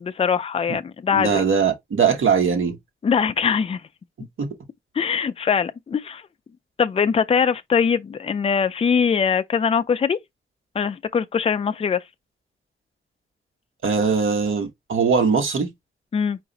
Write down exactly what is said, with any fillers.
بصراحة يعني ده لا، عذاب. ده ده اكل عيانين. ده أكل يعني. فعلا. طب انت تعرف طيب ان في كذا نوع كشري، ولا هتاكل الكشري المصري بس؟ آه هو المصري. امم.